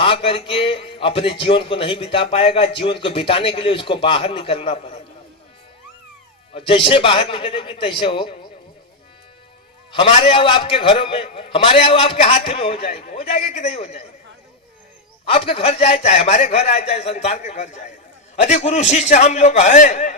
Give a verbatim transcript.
आ करके अपने जीवन को नहीं बिता पाएगा। जीवन को बिताने के लिए उसको बाहर निकलना पड़ेगा, और जैसे बाहर निकलेगी तैसे हो हमारे आओ आपके घरों में, हमारे आओ आपके हाथ में हो जाएगा। हो जाएगा कि नहीं हो जाएगा? आपके घर जाए, चाहे हमारे घर आए, चाहे संसार के घर जाए, यदि गुरु शिष्य हम लोग हैं